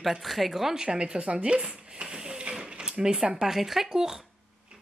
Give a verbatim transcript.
Pas très grande, je fais un mètre soixante-dix, mais ça me paraît très court.